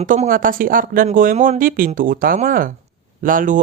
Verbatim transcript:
untuk mengatasi Ark dan Goemon di pintu utama. Lalu